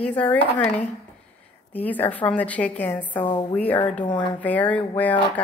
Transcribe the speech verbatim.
These are it, honey. These are from the chickens, so we are doing very well, guys.